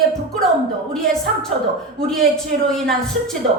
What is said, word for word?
부끄러움도, 우리의 상처도, 우리의 죄로 인한 수치도